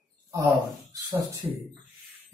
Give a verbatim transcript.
और षष्ठी